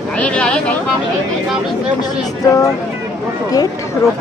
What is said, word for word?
This is the gate.